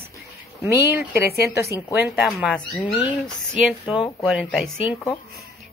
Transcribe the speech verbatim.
mil trescientos cincuenta más mil ciento cuarenta y cinco